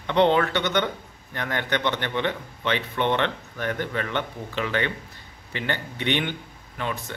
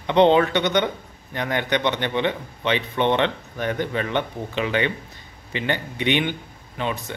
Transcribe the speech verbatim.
അപ്പോൾ all together ഞാൻ നേരത്തെ പറഞ്ഞ പോലെ വൈറ്റ് ഫ്ലോറൽ, അതായത് വെള്ള പൂക്കളുടെയും പിന്നെ ഗ്രീൻ നോട്ട്സ്